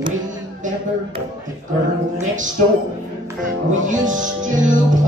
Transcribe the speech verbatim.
Remember the girl next door? We used to